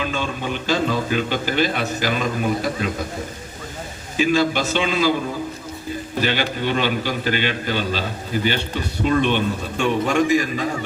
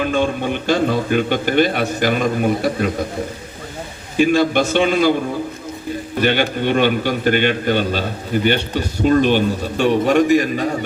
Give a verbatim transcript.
ಬಸವಣ್ಣವ್ರ ಮೂಲಕ ನಾವು ತಿಳ್ಕೊತೇವೆ, ಆ ಶರಣವ್ರ ಮೂಲಕ ತಿಳ್ಕೊತೇವೆ. ಇನ್ನು ಬಸವಣ್ಣನವರು ಜಗತ್ತಿಗರು ಅನ್ಕೊಂಡು ತಿರುಗಾಡ್ತೇವಲ್ಲ, ಇದೆಷ್ಟು ಸುಳ್ಳು ಅನ್ನೋದು ವರದಿಯನ್ನ